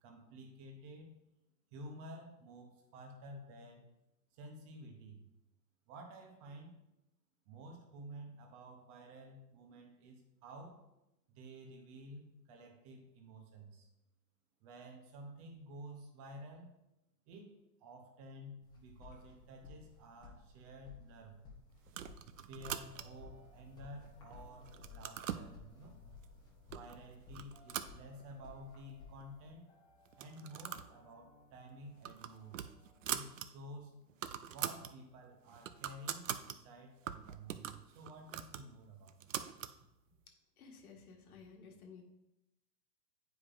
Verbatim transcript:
complicated. Humor moves faster than sensitivity. What I find most human about viral movement is how they reveal collective emotions. When something goes viral, it often because it touches a shared nerve, fear, hope, anger, or laughter. You know, virality is less about the content and more about timing and mood. It shows what people are carrying inside at the moment. So, what do you think more about it? Yes, yes, yes, I understand you.